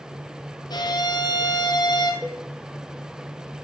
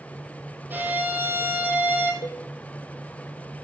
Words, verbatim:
(no speech)